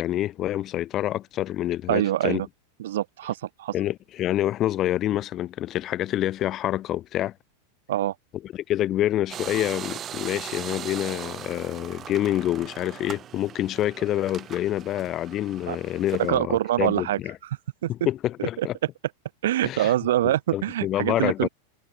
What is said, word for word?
يعني إيه، وهي مسيطرة أكتر من الهوايات أيوه، التانية. أيوه، بالضبط، حصل، حصل. يعني يعني وإحنا صغيرين مثلا كانت الحاجات اللي هي فيها حركة وبتاع، آه، وبعد كده كبرنا شوية، ماشي ها بينا جيمنج ومش عارف ايه، وممكن شوية كده بقى وتلاقينا بقى قاعدين أ آه، نقرا نقرا جورنال كتاب والّا حاجة. وبتاع. خلاص بقى فاهم، بتبقى الحاجات اللي بركة. كنت